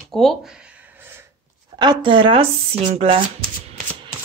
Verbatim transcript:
A teraz single.